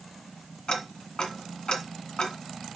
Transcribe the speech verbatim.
(no speech)